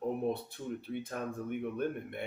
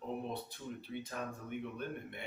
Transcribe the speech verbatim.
almost two to three times the legal limit, man.